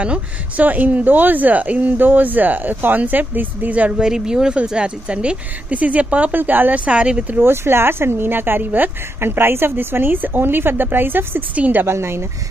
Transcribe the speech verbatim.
So in those uh, in those uh, concept, these these are very beautiful sarees andi. This is a purple color saree with rose flowers and meenakari work, and price of this one is only for the price of sixteen ninety-nine.